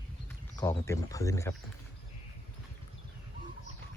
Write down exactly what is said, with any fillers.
กองเต็มพื้นครับ